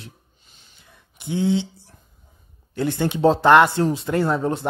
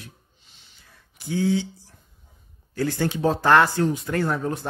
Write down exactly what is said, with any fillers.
que eles têm que botar assim, os trens na velocidade